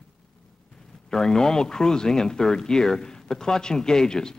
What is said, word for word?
During normal cruising in third gear, the clutch engages